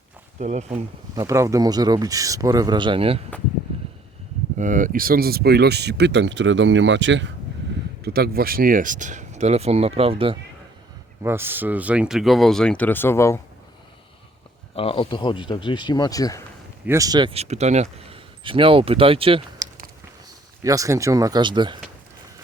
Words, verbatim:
Telefon naprawdę może robić spore wrażenie. I sądząc po ilości pytań, które do mnie macie, to tak właśnie jest. Telefon naprawdę Was zaintrygował, zainteresował, a o to chodzi. Także jeśli macie jeszcze jakieś pytania, śmiało pytajcie. Ja z chęcią na każde